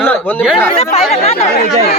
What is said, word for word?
ಒಂದು